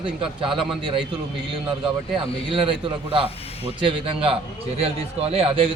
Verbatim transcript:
ఇంకా చాలామంది రైతులు మిగిలి ఉన్నారు కాబట్టి ఆ మిగిలిన రైతులకు కూడా వచ్చే విధంగా చర్యలు తీసుకోవాలి. అదే